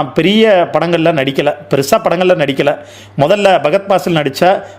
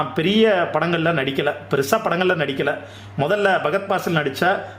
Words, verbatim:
பெரிய படங்களில் நடிக்கலை, பெருசாக படங்களில் நடிக்கலை. முதல்ல பகத் பாசில் நடித்த